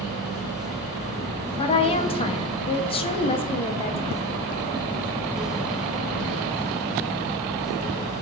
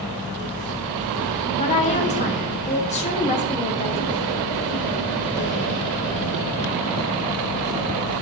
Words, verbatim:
But I am trying. It's really messing with my